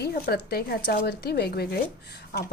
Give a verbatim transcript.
प्रत्येक ह्याच्यावरती वेगवेगळे आपण